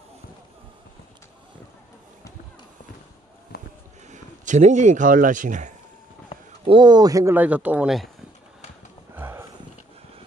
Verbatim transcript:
전형적인 가을 날씨네. 오, 행글 날이다 또 오네.